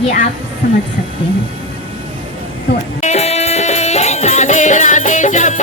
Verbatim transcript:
ये आप समझ सकते हैं। तो राधे राधे जब